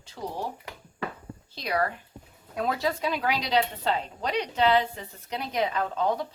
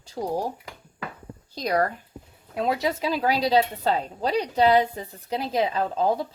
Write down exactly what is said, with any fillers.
tool here, and we're just going to grind it at the side. What it does is it's going to get out all the